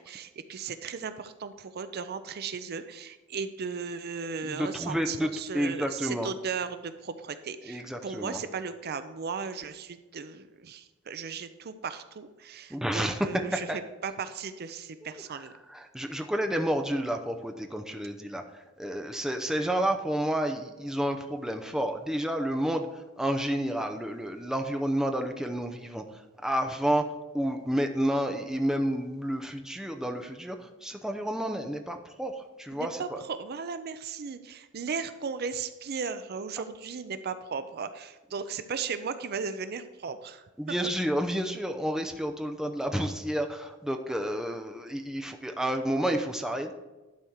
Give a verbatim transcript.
et que c'est très important pour eux de rentrer chez eux et de, de trouver ressentir de, ce, cette odeur de propreté. Exactement. Pour moi, c'est pas le cas. Moi, je suis de, je jette tout partout. Je fais pas partie de ces personnes-là. Je, je connais des mordus de la propreté, comme tu le dis là. Euh, ces, ces gens-là, pour moi, ils, ils ont un problème fort. Déjà, le monde en général, le, le, l'environnement dans lequel nous vivons, avant ou maintenant, et même le futur, dans le futur, cet environnement n'est, n'est pas propre, tu vois. N'est c'est pas pas... Pro- voilà, merci. L'air qu'on respire aujourd'hui n'est pas propre. Donc, c'est pas chez moi qui va devenir propre. Bien sûr, bien sûr, on respire tout le temps de la poussière. Donc, euh, il faut, à un moment, il faut s'arrêter.